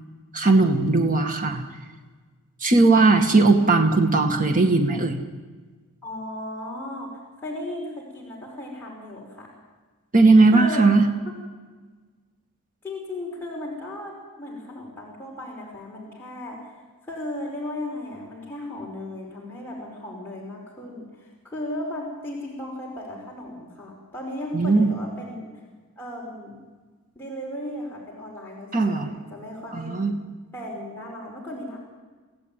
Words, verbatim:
ขนมดัวค่ะชื่อว่าชิโอปังคุณตองเคยได้ยินไหมเอ่ยอ๋อเคยได้ยินเคยกินแล้วก็เคยทำอยู่ค่ะเป็นยังไงคือบ้างคะจริงๆคือมันก็เหมือนขนมปังทั่วไปนะคะมันแค่คือเรียกว่ายังไงอ่ะมันแค่ห่อเนยทำให้แบบมันหอมเนยมากขึ้นคือด้วยความจริงๆต้องเคยเปิดร้านขนมค่ะตอนนี้ยังเปิดอยู่อืมแต่ว่าเป็นเอ่อ delivery อะค่ะเป็นออนไลน์ซะค่ะส่วนใหญ่จะไม่ค่ออ๋อยเป็นหน้าร้านเมื่อก่อนนี้นะ